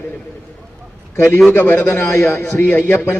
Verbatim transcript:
കലിയുഗ വരദനായ ശ്രീ അയ്യപ്പൻ